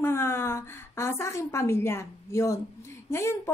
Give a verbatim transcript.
mga uh, sa aking pamilya. Yun. Ngayon po,